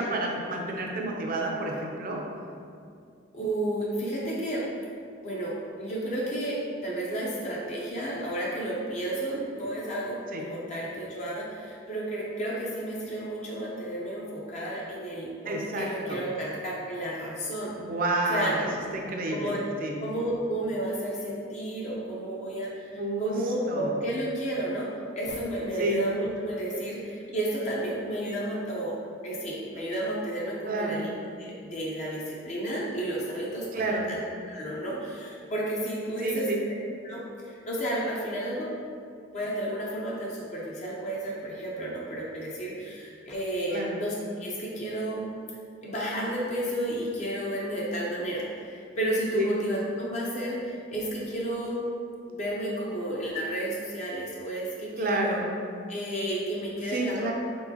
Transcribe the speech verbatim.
para mantenerte motivada, por ejemplo? Uy, fíjate que, bueno, yo creo que tal vez la estrategia, ahora que lo pienso, no es algo Sí, como tal que yo haga, pero que creo que sí me sirve mucho mantenerme enfocada en el por qué lo quiero exacto. alcanzar, en la razón. O sea, Guau, eso está como increíble, sí. cómo cómo me va a hacer sentir o cómo voy a cómo por Justo. qué lo quiero, ¿no? Eso me me ayuda Sí, mucho en decir y esto también me ayuda a man o eh, sí, me ayuda a mantenerme como en la claro, línea de de la disciplina y los hábitos para claro. alcanzarlo, ¿no? Porque si tú Sí, dices, sí, no no sé, al al final algo puede de alguna forma tan superficial puede ser, por ejemplo, ¿no? Pero es decir, eh, claro. no sé, es que quiero bajar de peso y quiero verme de tal manera. Pero si tu Sí, motivación va a ser, es que quiero verme como en las redes sociales, o es que quiero, claro. eh, que me quede Sí, la ropa claro.